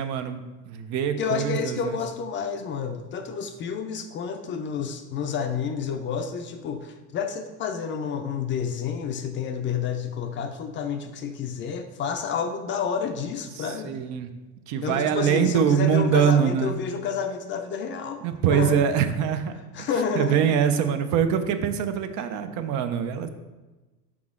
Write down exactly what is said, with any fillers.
mano, ver Porque eu acho que é isso que coisas, eu né? gosto mais, mano. Tanto nos filmes quanto nos, nos animes, eu gosto de, tipo, já que você tá fazendo um, um desenho e você tem a liberdade de colocar absolutamente o que você quiser, faça algo da hora disso, fraga. Sim, que Eu, vai tipo assim, além se eu do quiser ver um mundano, casamento, eu né? vejo um casamento da vida real. Pois é. Porra. É bem essa, mano. Foi o que eu fiquei pensando. Eu falei, caraca, mano, ela